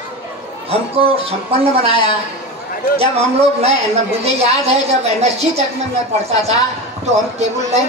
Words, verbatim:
हमको संपन्न बनाया। जब हम लोग मैं मुझे याद है जब एम एस सी तक में मैं पढ़ता था तो हम टेबल लैंप